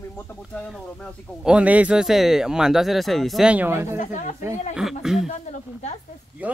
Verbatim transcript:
¿Dónde hizo ese, mandó a hacer ese diseño? ¿Dónde lo pintaste?